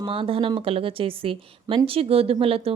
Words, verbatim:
సమాధానము కలుగచేసి మంచి గోధుమలతో